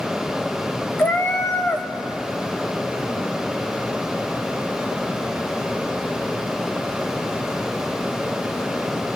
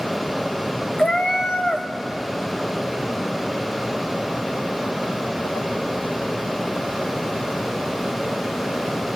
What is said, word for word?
(no speech)